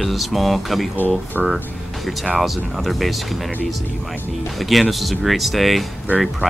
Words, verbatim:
There's a small cubby hole for your towels and other basic amenities that you might need. Again, this was a great stay, very private.